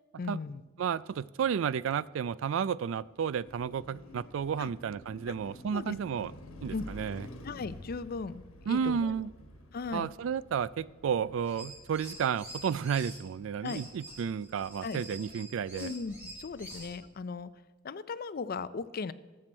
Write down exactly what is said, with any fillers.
ま、たうん。まあ、ちょっと調理までいかなくても、卵と納豆で卵か納豆ご飯みたいな感じでも、そんな感じでそうですね。もいいんですかうん。ね？はい、十分うーいいと思いん。ああ、はい。それだったら結構、う調理時間ほとんどないですもんね。だいはい。いっぷんか、ま、はい。せいぜいにふんくらいで。うん、そうですね。あの、生卵がオッケーな